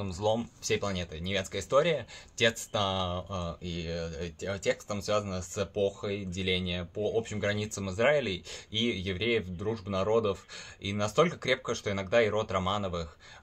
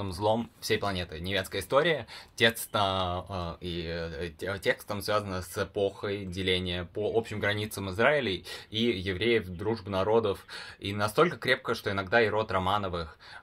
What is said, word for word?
злом всей планеты. Немецкая история. Текст, э, и, э, текстом связано с эпохой деления по общим границам Израиля и евреев, дружбы народов. И настолько крепко, что иногда и род Романовых